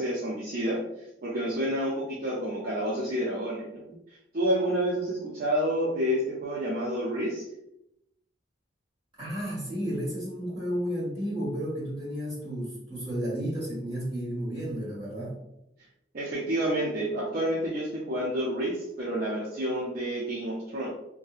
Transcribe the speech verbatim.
serie zombicida, porque me suena un poquito como Calabozos y Dragones, ¿no? ¿Tú alguna vez has escuchado de este juego llamado Risk? Ah, sí, ese es un juego muy antiguo. Creo que tú tenías tus, tus soldaditos y tenías que ir moviendo, ¿la verdad? Efectivamente, actualmente yo estoy jugando Risk, pero la versión de Game of Thrones.